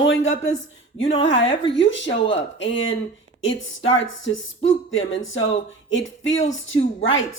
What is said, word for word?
showing up as, you know, however you show up, and it starts to spook them. And so it feels too right